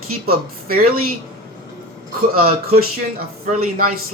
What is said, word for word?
keep a fairly uh, cushion, a fairly nice